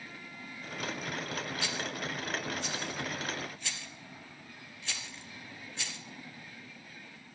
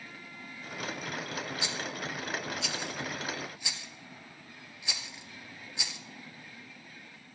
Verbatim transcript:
(no speech)